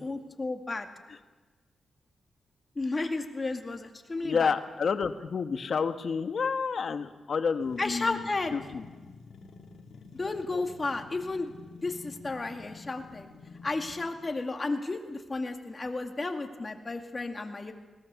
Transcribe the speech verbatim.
so so bad. My experience was extremely bad. Yeah, a lot of people will be shouting, yeah, and others will I be shouted, joking. "Don't go far." Even this sister right here shouted. I shouted a lot. And doing the funniest thing, I was there with my boyfriend and my